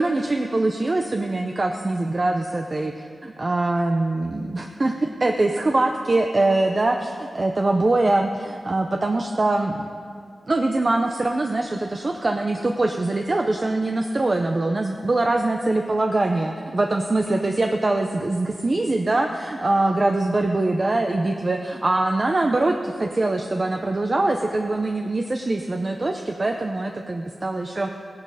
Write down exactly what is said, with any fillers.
Но ничего не получилось у меня никак снизить градус этой, э, этой схватки, э, да, этого боя, э, потому что, ну, видимо, оно все равно, знаешь, вот эта шутка, она не в ту почву залетела, потому что она не настроена была. У нас было разное целеполагание в этом смысле. То есть я пыталась снизить, да, градус борьбы, да, и битвы, а она, наоборот, хотела, чтобы она продолжалась, и как бы мы не, не сошлись в одной точке, поэтому это как бы стало еще